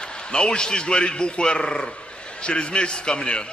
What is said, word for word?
Научитесь говорить букву «Р». Через месяц ко мне.